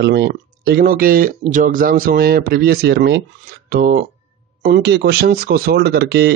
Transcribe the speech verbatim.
में इग्नो के जो एग्ज़ाम्स हुए हैं प्रीवियस ईयर में, तो उनके क्वेश्चंस को सोल्व करके